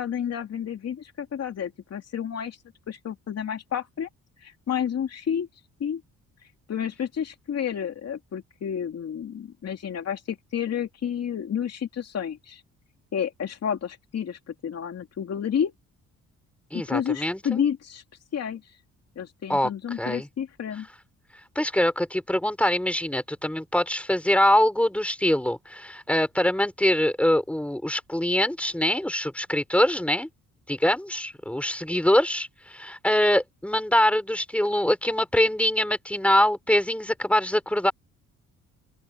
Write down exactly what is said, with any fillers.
ainda a vender vídeos, porque é o que eu estava a dizer, tipo, vai ser um extra depois que eu vou fazer mais para a frente, mais um X e. Mas depois tens que ver, eh, porque hum, imagina, vais ter que ter aqui duas situações. É as fotos que tiras para ter lá na tua galeria e depois os Exatamente. pedidos especiais. Eles têm todos um preço Ok. diferente. Pois que era o que eu te ia perguntar. Imagina, tu também podes fazer algo do estilo ah, para manter ah, o- os clientes, né? Os subscritores, né? Digamos, os seguidores, ah, mandar do estilo aqui uma prendinha matinal, pezinhos acabares de acordar.